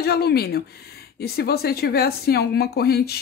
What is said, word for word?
de alumínio. E se você tiver assim alguma correntinha